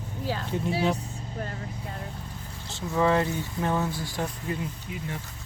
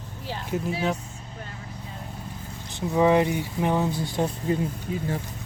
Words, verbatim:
Yeah, getting eaten up. Whatever, scattered. Some variety melons and stuff getting eaten up.